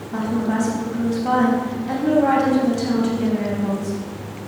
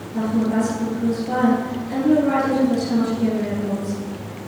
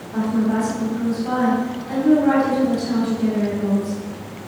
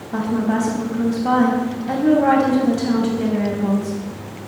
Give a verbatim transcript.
After the bicycle goes by, and we'll ride into the town together at once.